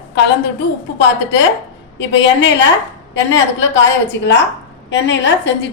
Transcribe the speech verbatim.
கலந்துட்டு உப்பு பார்த்துட்டு இப்போ எண்ணெயில் எண்ணெய் அதுக்குள்ளே காய வச்சுக்கலாம். எண்ணெயில் செஞ்சு